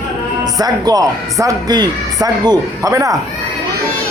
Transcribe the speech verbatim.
জাগ্গ জাগ্গি জাগ্গু হবে না?